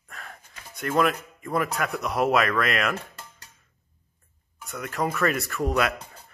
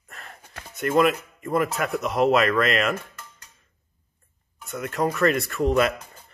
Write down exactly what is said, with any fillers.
So you want to you want to tap it the whole way around. So the concrete is cool that